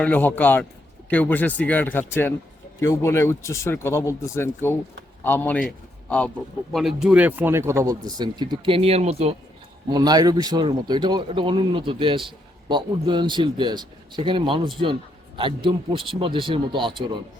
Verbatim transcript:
হলো হকার, কেউ বসে সিগারেট খাচ্ছেন, কেউ বলে উচ্চস্বরে কথা বলতেছেন, কেউ মানে মানে জোরে ফোনে কথা বলতেছেন। কিন্তু কেনিয়ার মতো নাইরোবি শহরের মতো এটা এটা অনুন্নত দেশ বা উন্নয়নশীল দেশ, সেখানে মানুষজন একদম পশ্চিমা দেশের মতো আচরণ।